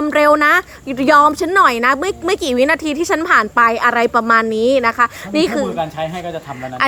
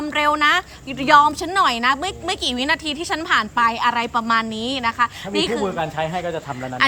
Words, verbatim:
เร็วนะยอมฉันหน่อยนะไม่ไม่กี่วินาทีที่ฉันผ่านไปอะไรประมาณนี้นะคะนี่คือการใช้ให้ก็จะทำแล้วนะ